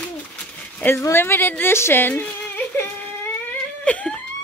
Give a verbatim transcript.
It's limited edition.